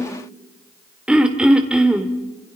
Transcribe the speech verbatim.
(no speech)